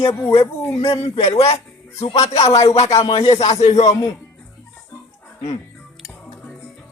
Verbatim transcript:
pour pour même faire ouais si pas travail ou pas manger ça c'est genre mou.